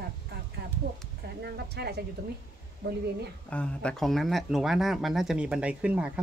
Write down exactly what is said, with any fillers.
พวกนางรับใช้อะไรจะอยู่ตรงนี้บริเวณเนี้ยแต่ของนั้นนะหนูว่าน่ามันน่าจะมีบันไดขึ้นมา